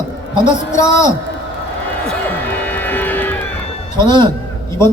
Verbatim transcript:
반갑습니다. 저는 이번